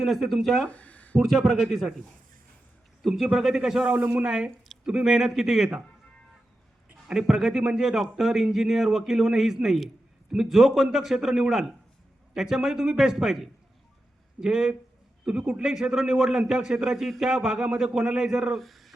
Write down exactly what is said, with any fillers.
नसते तुमच्या पुढच्या प्रगतीसाठी. तुमची प्रगती कशावर अवलंबून आहे? तुम्ही मेहनत किती घेता. आणि प्रगती म्हणजे डॉक्टर, इंजिनियर, वकील होणं हीच नाही आहे. तुम्ही जो कोणतं क्षेत्र निवडाल त्याच्यामध्ये तुम्ही बेस्ट पाहिजे. जे तुम्ही कुठलंही क्षेत्र निवडलं त्या क्षेत्राची त्या भागामध्ये कोणालाही जर